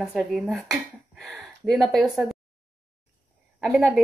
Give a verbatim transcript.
na sardinas. Di na pa yung sa... Abi na